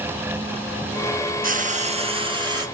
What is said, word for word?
(no speech)